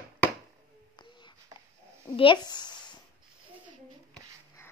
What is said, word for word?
this